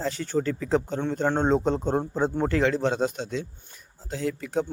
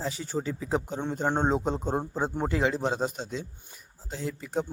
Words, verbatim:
अशी छोटी पिकअप करून मित्रांनो लोकल करून परत मोठी गाडी भरत असतात ते. आता हे पिकअप